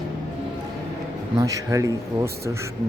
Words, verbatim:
Nasz helikopter